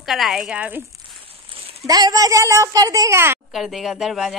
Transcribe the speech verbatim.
कराएगा, अभी दरवाजा लॉक कर देगा कर देगा दरवाजा।